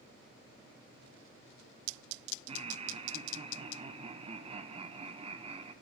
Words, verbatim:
(no speech)